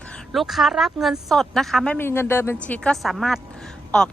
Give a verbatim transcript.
ลูกค้ารับเงินสดนะคะไม่มีเงินเดินบัญชีก็สามารถออก